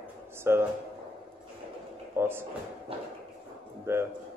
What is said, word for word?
Selam. Bas. B.